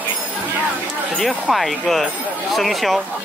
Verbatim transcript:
直接画一个生肖。